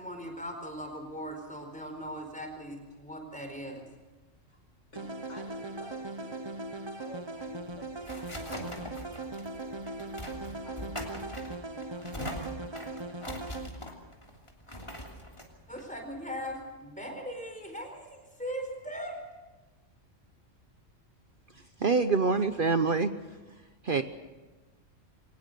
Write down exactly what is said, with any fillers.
testimony about the Love Award so they'll know exactly what that is. Looks like we have Betty. Hey, sister. Hey, good morning, family. Hey.